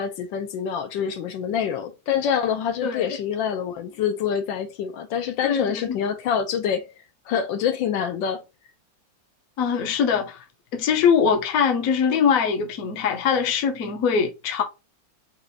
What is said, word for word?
几分几秒这是什么什么内容，但这样的话这不也是依赖了文字作为载体嘛？但是单纯的视频要跳就得很，我觉得挺难的。嗯，是的，其实我看就是另外一个平台，它的视频会长